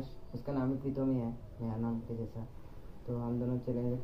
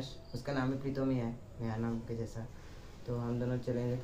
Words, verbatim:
उसका नाम भी प्रीतम ही है, मेरा नाम के जैसा। तो हम दोनों चलेंगे।